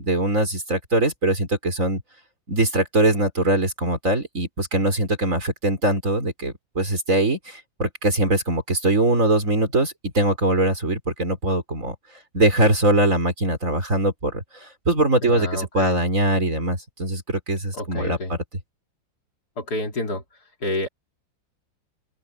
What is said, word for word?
de unos distractores, pero siento que son distractores naturales como tal y, pues, que no siento que me afecten tanto de que, pues, esté ahí, porque casi siempre es como que estoy uno o dos minutos y tengo que volver a subir porque no puedo como dejar sola la máquina trabajando por, pues, por motivos de que Ah, se pueda okey. dañar y demás. Entonces, creo que esa es como Okey, la okey. parte. Okey, entiendo. Eh